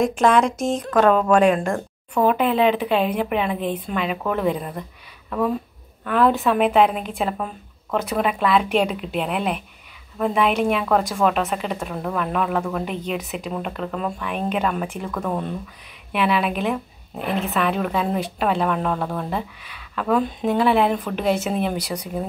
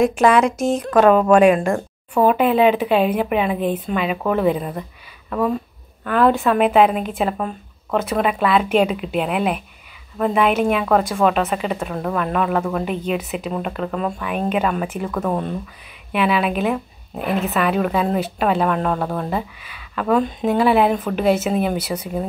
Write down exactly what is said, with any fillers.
Clarity കുറവ് പോലെയുണ്ട്. Photo എല്ലാം എടുത്ത് കഴിഞ്ഞപ്പോഴാണ് ഗൈസ് മഴക്കോള് വരുന്നത്. അപ്പം ആ ഒരു സമയത്തായിരുന്നെങ്കിൽ ചിലപ്പം കുറച്ചും കൂടെ ക്ലാരിറ്റി ആയിട്ട് കിട്ടിയാനേ അല്ലേ. അപ്പോൾ എന്തായാലും ഞാൻ കുറച്ച് ഫോട്ടോസൊക്കെ എടുത്തിട്ടുണ്ട്. വണ്ണം ഉള്ളത് കൊണ്ട് ഈ ഒരു സെറ്റ് മുണ്ടൊക്കെ എടുക്കുമ്പോൾ ഭയങ്കര അമ്മച്ചി ലുക്ക് തോന്നുന്നു. ഞാനാണെങ്കിൽ എനിക്ക് സാരി ഉടുക്കാനൊന്നും ഇഷ്ടമല്ല വണ്ണം ഉള്ളത് കൊണ്ട്. അപ്പം നിങ്ങളെല്ലാവരും ഫുഡ് കഴിച്ചെന്ന് ഞാൻ വിശ്വസിക്കുന്നു.